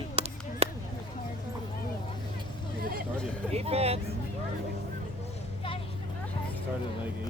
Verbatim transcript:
Defense. Started like eight.